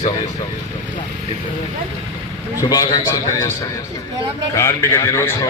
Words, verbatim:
శుభాకాంక్షలు తెలియజేస్తాను. కార్మిక దినోత్సవం